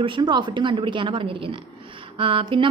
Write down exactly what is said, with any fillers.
Contribution പ്രോഫിറ്റും കണ്ടുപിടിക്കാനാണ് പറഞ്ഞിരിക്കുന്നത്. പിന്നെ